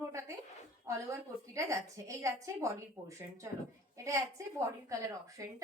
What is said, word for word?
ওটাতে all over কুর্তিটা যাচ্ছে। এই যাচ্ছে বডির পোর্শন। চলো এটা যাচ্ছে বডির কালার অপশনটা।